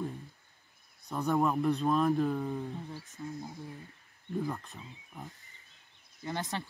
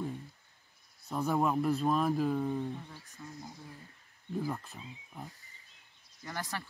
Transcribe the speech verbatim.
Oui. Sans avoir besoin de... Un vaccin, non, de... de vaccin. Ah. Il y en a cinq.